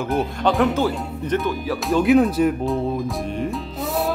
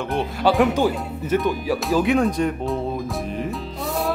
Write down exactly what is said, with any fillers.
아 그럼 또 이제 또 여기는 이제 뭔지